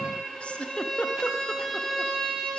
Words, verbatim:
(no speech)